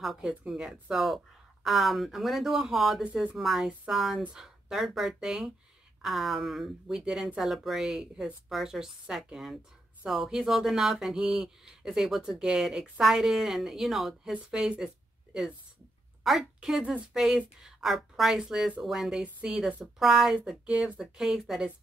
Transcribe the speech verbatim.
how kids can get. So um, I'm going to do a haul. This is my son's third birthday. Um, we didn't celebrate his first or second. So he's old enough and he is able to get excited, and you know, his face is, is our kids' face are priceless when they see the surprise, the gifts, the cakes that is